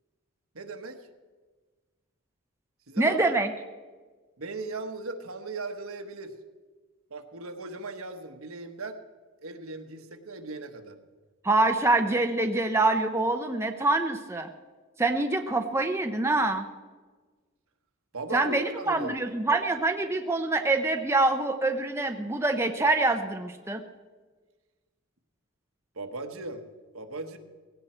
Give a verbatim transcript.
Ne demek? Size ne demek? Beni yalnızca Tanrı yargılayabilir. Bak burada kocaman yazdım. Bileğimden, el bileğim dirsekten el bileğine kadar. Haşa Celle Celaluhu oğlum, ne tanrısı? Sen iyice kafayı yedin ha. Baba, sen beni mi kandırıyorsun? Hani hani bir koluna edep yahu, öbürüne bu da geçer yazdırmıştı. Babacığım, babacığım.